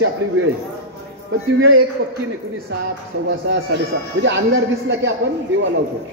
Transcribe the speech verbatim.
आपली वेळ आहे, पण ती वेळ एक पक्की नाही, कुणी सात सव्वा सहा साडेसात म्हणजे अंधार दिसला की आपण दिवा लावतो.